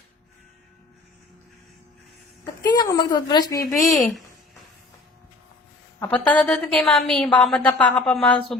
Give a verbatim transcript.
Ba't kaya ako mag-toothbrush, baby? Apat na natin kay mami. Baka madapa ka pa masub.